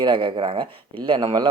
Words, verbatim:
கேட்குறாங்க. இல்லை நம்மெல்லாம்